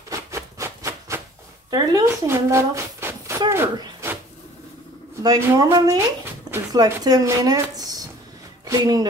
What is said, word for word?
they're losing a lot of fur. Like normally, it's like ten minutes cleaning the